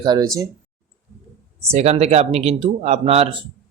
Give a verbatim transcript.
লেখা রয়েছে, সেখান থেকে আপনি কিন্তু আপনার